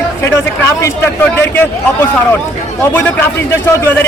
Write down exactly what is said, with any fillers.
সেটা হচ্ছে ক্রাফট ইন্সট্রাক্টরদেরকে অপসারণ। অবৈধ ক্রাফট ইন্সট্রাক্টর দু হাজার